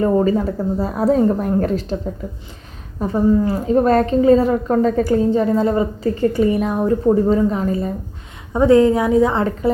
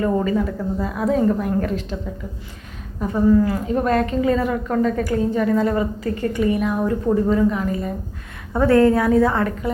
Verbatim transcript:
ഓടി നടക്കുന്നത് അത് എനിക്ക് ഭയങ്കര ഇഷ്ടപ്പെട്ടു. അപ്പം ഇപ്പോൾ വാക്യൂം ക്ലീനർ കൊണ്ടൊക്കെ ക്ലീൻ ചെയ്യാൻ നല്ല വൃത്തിക്ക് ക്ലീൻ ആ ഒരു പൊടി പോലും കാണില്ല. അപ്പോൾ ദേ ഞാനിത് അടുക്കള